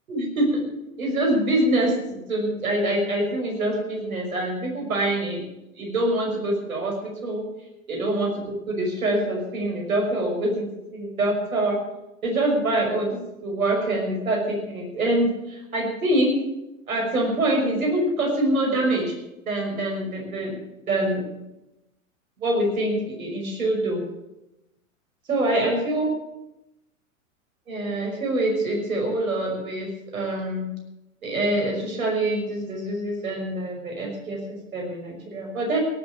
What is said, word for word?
It's just business. To I, I I feel it's just business, and people buying it. They don't want to go to the hospital. They don't want to go through the stress of seeing the doctor or waiting to see the doctor. They just buy, oh, this will work, and they start taking it. And I think at some point it's even causing more damage than than than than, than what we think it it should do. So I, I feel, yeah, I feel it's it's a whole lot with um the, uh, especially these diseases and uh, the healthcare system in Nigeria. But then